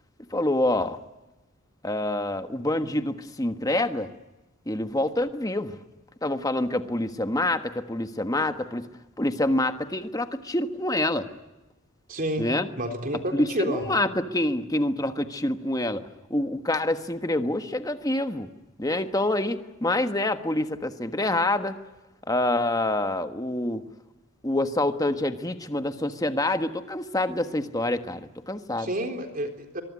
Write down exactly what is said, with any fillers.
Ele falou, ó, uh, o bandido que se entrega, ele volta vivo. Estavam falando que a polícia mata, que a polícia mata, a polícia, a polícia mata quem troca tiro com ela. Sim, né? Mata quem não troca tiro. A polícia não mata quem, quem não troca tiro com ela. O, o cara se entregou, chega vivo. Né? Então aí, mas né, a polícia está sempre errada, ah, o, o assaltante é vítima da sociedade. Eu tô cansado dessa história, cara, tô cansado. Sim,